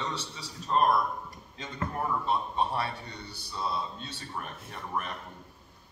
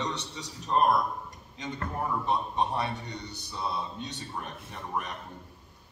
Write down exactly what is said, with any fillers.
Notice this guitar in the corner behind his uh, music rack. He had a rack with